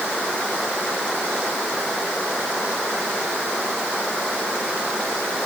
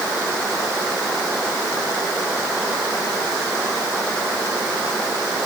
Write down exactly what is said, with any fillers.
(no speech)